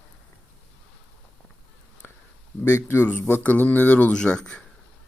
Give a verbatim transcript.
Bekliyoruz. Bakalım neler olacak.